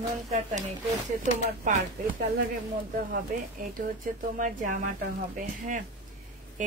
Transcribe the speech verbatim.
মন কাতানি করছে তোমার পার্পল কালারের মধ্যে হবে, এটা হচ্ছে তোমার জামাটা হবে। হ্যাঁ,